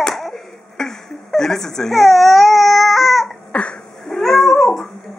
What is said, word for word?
Ini sih.